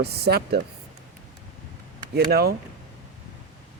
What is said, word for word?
receptive, you know?